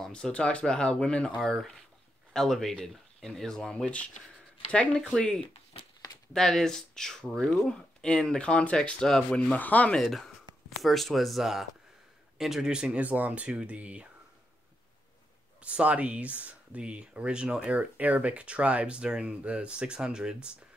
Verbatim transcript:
So it talks about how women are elevated in Islam, which technically that is true in the context of when Muhammad first was uh, introducing Islam to the Saudis, the original Ar- Arabic tribes during the six hundreds.